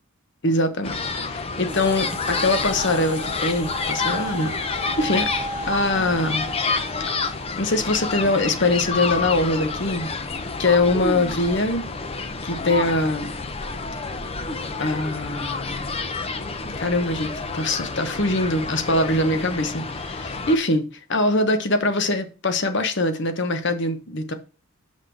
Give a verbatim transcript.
Exatamente. Então, aquela passarela que tem, passarela, não. Enfim, a, não sei se você teve a experiência de andar na orla daqui, que é uma via que tem a, a... Caramba, gente, tá, tá fugindo as palavras da minha cabeça. Enfim, a orla daqui dá pra você passear bastante, né? Tem um mercadinho de